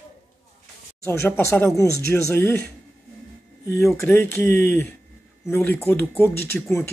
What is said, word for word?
Pessoal, já passaram alguns dias aí e eu creio que o meu licor do coco de ticum aqui